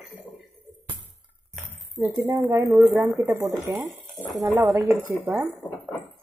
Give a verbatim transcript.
இந்த சின்ன வெங்காயம் நூறு கிராம் கிட்ட போட்டிருக்கேன். இது நல்லா வதங்கிடுச்சு. இப்போ